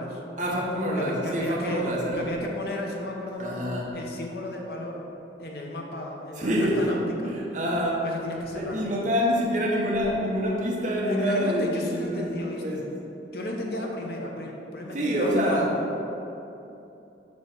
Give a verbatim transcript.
Ah, fue primero, sí, Había fue como la que, había que escena. poner, eso me acuerdo ahora, el Ajá. símbolo del balón en el mapa, en el carta náutica. Sí. Eso Ajá. tienes que hacerlo Y no te así. dan ni siquiera ninguna, ninguna pista ni Pues realmente yo sí lo nada. entendí, ¿oíste? Pues, Yo lo entendí a la primera, pero el problema es que sí, o yo sea,